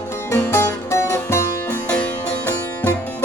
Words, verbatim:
(no speech)